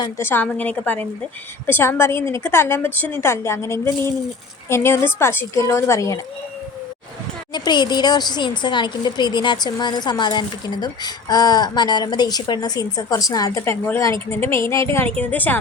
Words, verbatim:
എന്നിട്ട് ശ്യാം ഇങ്ങനെയൊക്കെ പറയുന്നത്. അപ്പോൾ ശ്യാം പറയും, നിനക്ക് തല്ലാൻ പറ്റിച്ചു നീ തല്ല, അങ്ങനെയെങ്കിലും നീ എന്നെ ഒന്ന് സ്പർശിക്കുമല്ലോ എന്ന് പറയണം. പിന്നെ പ്രീതിയുടെ കുറച്ച് സീൻസ് കാണിക്കുന്നുണ്ട്. പ്രീതിനെ അച്ഛമ്മ എന്ന് സമാധാനിപ്പിക്കുന്നതും മനോരമ ദേഷ്യപ്പെടുന്ന സീൻസ് കുറച്ച് നാളത്തെ പ്രമോള് കാണിക്കുന്നുണ്ട്. മെയിനായിട്ട് കാണിക്കുന്നത് ശ്യാം